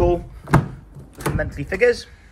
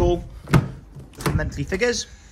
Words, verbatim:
Monthly figures.